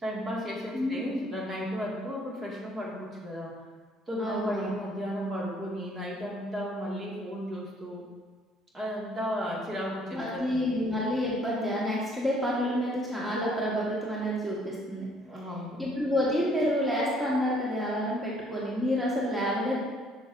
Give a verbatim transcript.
Time pass చేసేస్తే న night వరకు అప్పుడు ఫ్రెష్‌గా పడుకోవచ్చు కదా! తొందర పడి అవునవును. మధ్యాహ్నం పడుకొని నైటంతా మళ్ళీ ఫోను చూస్తూ అదంతా చిరాకొచ్చేస్తది అది మనకి. మళ్ళీ ఇబ్బంది. ఆ నెక్స్ట్ డే పనుల మీద చాలా ప్రభావితం అనేది చూపిస్తుంది. అవును. ఇప్పుడు ఉదయం మీరు లేస్తా అన్నారు కదా! అలారం పెట్టుకొని. మీరసలు లేవలేదు